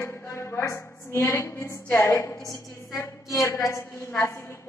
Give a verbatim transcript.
Third words, sneering means चेहरे को किसी चीज से carelessly, messily